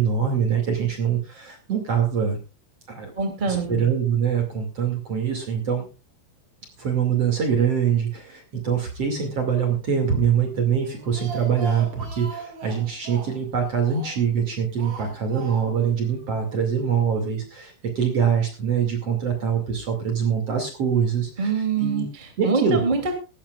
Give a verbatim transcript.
enorme, né, que a gente não não estava, ah, Contando. esperando, né, contando com isso, então foi uma mudança grande. Então eu fiquei sem trabalhar um tempo, minha mãe também ficou sem trabalhar, porque a gente tinha que limpar a casa antiga, tinha que limpar a casa nova, além de limpar, trazer móveis, e aquele gasto, né, de contratar o pessoal para desmontar as coisas, Hum, e e muita aquilo muita